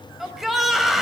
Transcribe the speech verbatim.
(no speech)